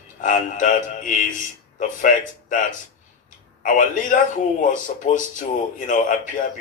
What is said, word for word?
and that is the fact that our leader who was supposed to, you know, appear